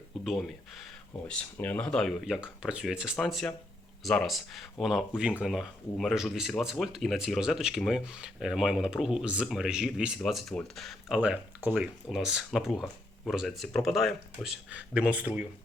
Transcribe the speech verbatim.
у домі. Ось. Нагадаю, як працює ця станція. Зараз вона увімкнена у мережу двісті двадцять вольт, і на цій розеточці ми маємо напругу з мережі двісті двадцять вольт. Але коли у нас напруга в розетці пропадає, ось демонструю,